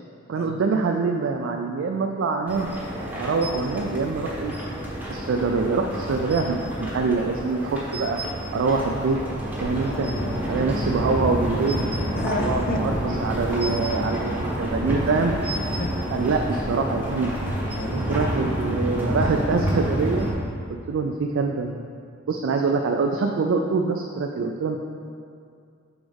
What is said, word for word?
كان قدامي حلين بقى يا معلم، يا اما اطلع انام اروح وانام، يا اما اروح الصيدليه. رحت الصيدليه عشان محل لازم يخش بقى اروح البيت، يعني انت انا نفسي بهوى بالبيت ارقص على على الفانيل فاهم. قلقني الصراحه كتير. واحد ناس الصيدليه قلت له ان في كلب. بص انا عايز اقول لك على اول دخلت والله قلت له نفس الفكره كده، قلت له